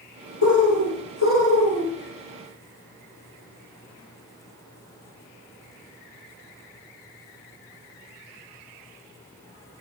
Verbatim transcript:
(no speech)